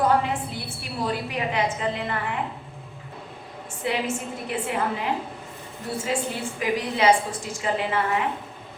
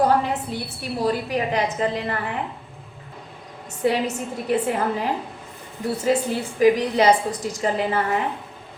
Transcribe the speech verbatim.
तो हमने स्लीव्स की मोरी पे अटैच कर लेना है। सेम इसी तरीके से हमने दूसरे स्लीव्स पे भी लेस को स्टिच कर लेना है।